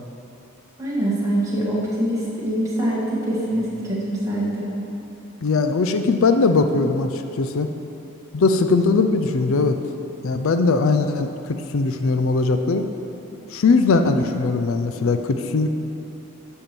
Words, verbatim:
Aynen, sanki optimist, iyimserdi, pesimist, kötümserdi. Yani o şekilde ben de bakıyorum açıkçası. Bu da sıkıntılı bir düşünce, evet. Yani ben de aynen kötüsünü düşünüyorum olacakları. Şu yüzden düşünüyorum ben mesela kötüsünü